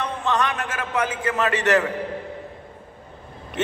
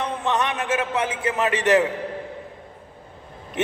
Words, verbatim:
ನಾವು ಮಹಾನಗರ ಪಾಲಿಕೆ ಮಾಡಿದ್ದೇವೆ.